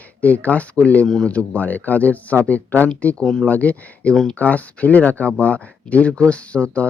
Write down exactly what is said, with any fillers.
এই কাজ করলে মনোযোগ বাড়ে, কাজের চাপে ক্লান্তি কম লাগে এবং কাজ ফেলে রাখা বা দীর্ঘস্থতা